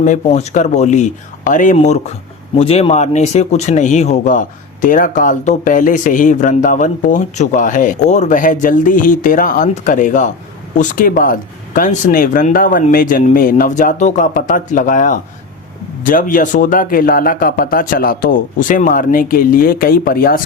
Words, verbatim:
में पहुंचकर बोली, अरे मूर्ख, मुझे मारने से कुछ नहीं होगा। तेरा काल तो पहले से ही वृंदावन पहुंच चुका है और वह जल्दी ही तेरा अंत करेगा। उसके बाद कंस ने वृंदावन में जन्मे नवजातों का पता लगाया। जब यशोदा के लाला का पता चला तो उसे मारने के लिए कई प्रयास